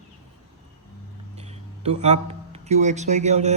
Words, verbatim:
तो आप Q x Y क्या हो जाएगा?